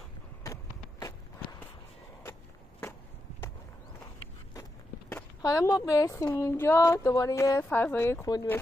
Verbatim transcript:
حالا ما برسیم اونجا دوباره یه فضای کلی